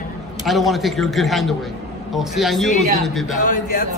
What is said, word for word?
I don't want to take your good hand away. Oh, see, I knew it was going to be bad.